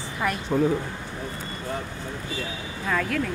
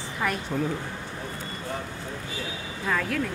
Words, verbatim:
Hai. Sono. Nah, gini.